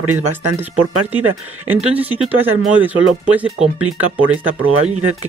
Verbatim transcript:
bastantes por partida. Entonces si tú te vas al modo de solo, pues se complica por esta probabilidad que